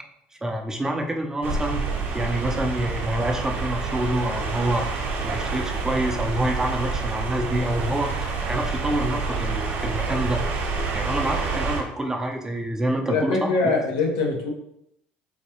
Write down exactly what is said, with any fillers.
فمش معنى كده إن هو مثلًا يعني مثلًا ي ما يبقاش ربنا في شغله أو إن هو ما يشتغلش كويس أو إن هو يتعامل وِحِش مع الناس دي أو إن هو ما يعرفش يطوّر نَفْسه في ال في المكان ده. يعني أنا معاك في كلامك وكل حاجة زي زي ما أنت على بتقول صح. فكرة اللي أنت بتقو